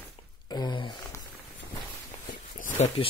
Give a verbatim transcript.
sta più